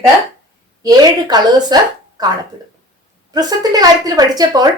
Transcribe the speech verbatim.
ഏഴ് കളേഴ്സ് കാണപ്പെടും. പ്രിസത്തിന്റെ കാര്യത്തിൽ പഠിച്ചപ്പോൾ